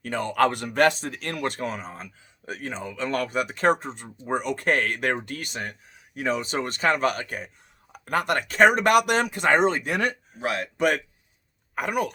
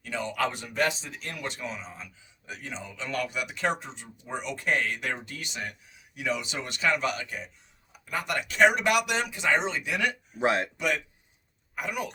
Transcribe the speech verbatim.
You know, I was invested in what's going on. You know, along with that, the characters were okay. They were decent. You know, so it was kind of a, okay. Not that I cared about them, because I really didn't. Right. But, I don't know.